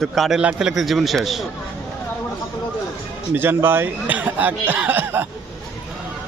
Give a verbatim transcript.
তো কার্ডে লাগতে লাগতে জীবন শেষ। মিজান ভাই